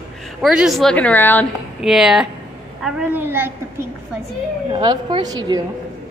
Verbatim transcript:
We're just looking around. Yeah. I really like the pink fuzzy one. Of course you do.